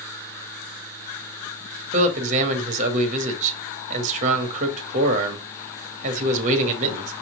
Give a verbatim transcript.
Philip examined his ugly visage and strong crooked forearm, as he was waiting admittance.